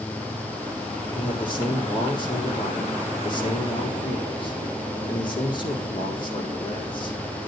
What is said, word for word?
You have the same long-slender body, the same long femurs, and the same sort of long slender legs.